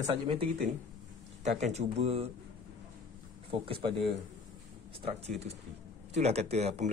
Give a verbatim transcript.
Subjek matter kita ni, kita akan cuba fokus pada struktur tu sendiri. Itulah kata pembelajaran